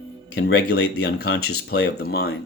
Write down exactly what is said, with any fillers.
can regulate the unconscious play of the mind.